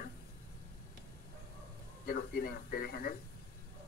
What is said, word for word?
Ya los tienen ustedes en el